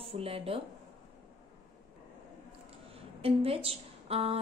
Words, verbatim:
full adder, in which uh,